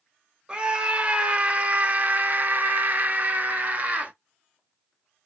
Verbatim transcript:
(no speech)